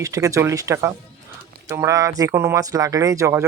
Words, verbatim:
তিরিশ থেকে চল্লিশ টাকা। তোমরা যে কোনো মাছ লাগলেই যোগাযোগ